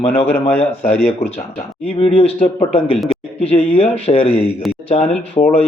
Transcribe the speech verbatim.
മനോഹരമായ സാരിയെക്കുറിച്ചാണ്. ഈ വീഡിയോ ഇഷ്ടപ്പെട്ടെങ്കിൽ ലൈക്ക് ചെയ്യുക, ഷെയർ ചെയ്യുക, ചാനൽ ഫോളോ